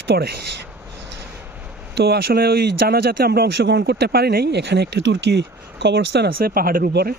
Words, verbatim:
পড়ে। তো আসলে ওই জানাজাতে আমরা অংশগ্রহণ করতে পারি নাই। এখানে একটা তুর্কি কবরস্থান আছে পাহাড়ের উপরে,